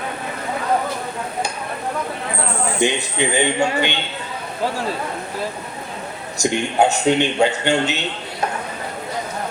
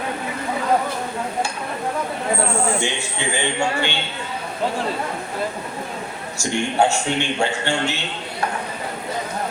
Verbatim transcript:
देश के रेल मंत्री श्री अश्विनी वैष्णव जी,